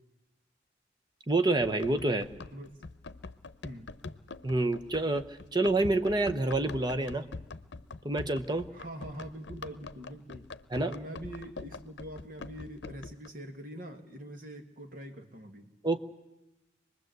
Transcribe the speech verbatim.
वो तो है भाई, वो तो है। बस। हम्म। हम्म च, चलो भाई, मेरे को ना यार घर वाले बुला रहे हैं ना, तो मैं चलता हूँ। हाँ हाँ हाँ, बिल्कुल भाई, बिल्कुल बिल्कुल। है ना। और मैं भी इसमें जो आपने अभी रेसिपी शेयर करी ना, इनमें से एक को ट्राई करता हूँ अभी। ओ